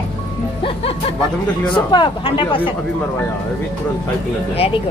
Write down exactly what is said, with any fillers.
Bathroom देख लिया ना? सुपर्ब, हंड्रेड परसेंट अभी मरवाया, अभी तुरंत वेरी गुड।